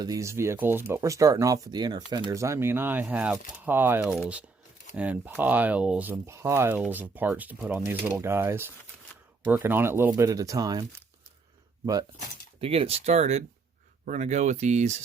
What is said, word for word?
these vehicles, but we're starting off with the inner fenders. I mean, I have piles and piles and piles of parts to put on these little guys. Working on it a little bit at a time. But to get it started, we're going to go with these